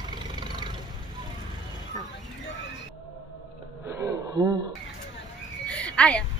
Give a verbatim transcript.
Ayah